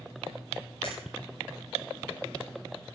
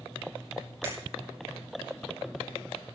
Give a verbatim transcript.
(no speech)